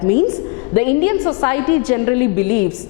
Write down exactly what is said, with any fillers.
Means the Indian society generally believes